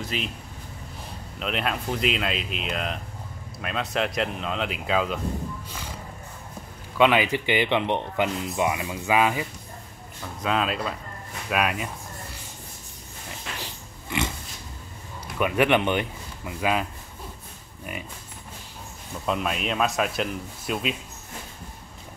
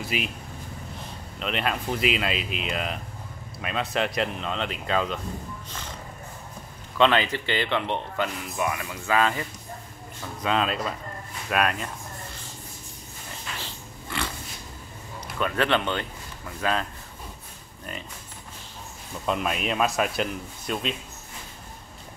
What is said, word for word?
Fuji. Nói đến hãng Fuji này thì uh, máy massage chân nó là đỉnh cao rồi. Con này thiết kế toàn bộ phần vỏ này bằng da hết, bằng da đấy các bạn, da nhé. Còn rất là mới, bằng da. Đấy. Một con máy massage chân siêu vip.